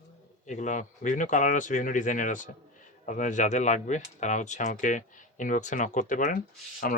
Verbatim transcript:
এগুলো বিভিন্ন কালার আছে, বিভিন্ন ডিজাইনের আছে। আপনাদের যাদের লাগবে তারা হচ্ছে আমাকে ইনবক্সে নক করতে পারেন। আমরা